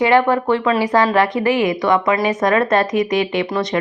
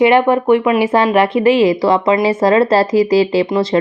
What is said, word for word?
છેડા પર કોઈ પણ નિશાન રાખી દઈએ તો આપણને સરળતાથી તે ટેપનો છેડો